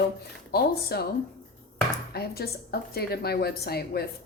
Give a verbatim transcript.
Also, I have just updated my website with